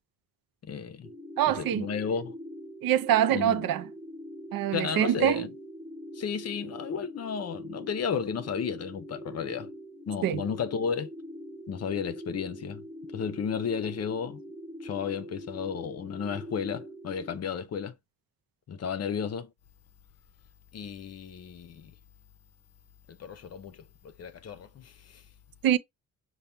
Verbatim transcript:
eh, Oh, de sí. nuevo. Y estabas en Y, otra, claro, no adolescente. sé. Sí, sí, no, igual no, no quería porque no sabía tener un perro en realidad. No, como Sí. nunca tuve, no sabía la experiencia. Entonces el primer día que llegó, yo había empezado una nueva escuela, me había cambiado de escuela, estaba nervioso y el perro lloró mucho porque era cachorro. Sí.